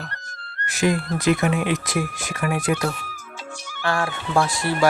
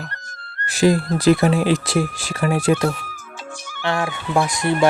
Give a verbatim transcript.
সে যেখানে ইচ্ছে সেখানে যেত আর বাঁশি